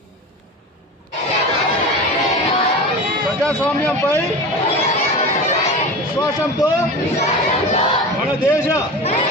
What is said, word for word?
ప్రజాస్వామ్యంపై విశ్వాసంతో మన దేశ